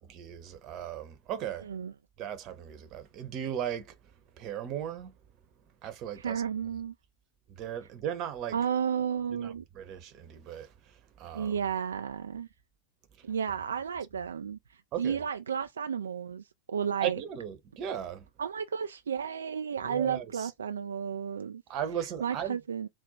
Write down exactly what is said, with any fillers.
Geez. Um, okay. Mm. That type of music. That, do you like Paramore? I feel like that's Paramore. they're they're not like they're not Oh, British indie, but um, yeah. Yeah, I like them. Do you okay. like Glass Animals or I like do. Yeah. Oh my gosh, yay! I love Glass Yes. Animals. I've listened. My I cousin.